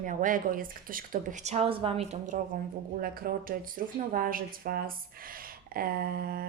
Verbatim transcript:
miałego, jest ktoś, kto by chciał z Wami tą drogą w ogóle kroczyć, zrównoważyć Was.